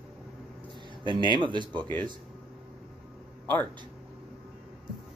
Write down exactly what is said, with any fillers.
The name of this book is Art.